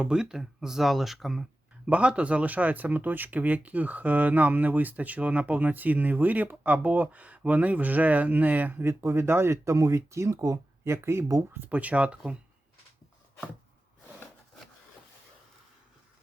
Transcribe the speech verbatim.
робити з залишками. Багато залишається моточків, яких нам не вистачило на повноцінний виріб, або вони вже не відповідають тому відтінку, який був спочатку.